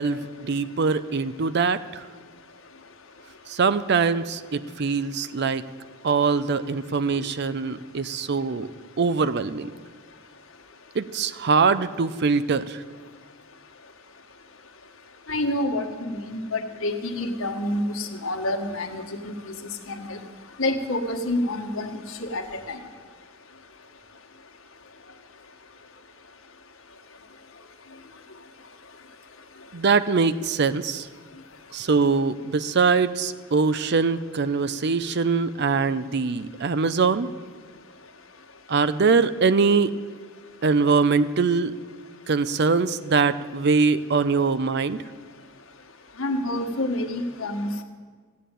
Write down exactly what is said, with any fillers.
delve deeper into that? Sometimes it feels like all the information is so overwhelming. It's hard to filter. I know what you mean, but breaking it down into smaller, manageable pieces can help, like focusing on one issue at a time. That makes sense. So, besides ocean conversation and the Amazon, are there any environmental concerns that weigh on your mind? I'm also very cons-